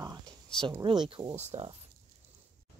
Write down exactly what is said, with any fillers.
So really cool stuff.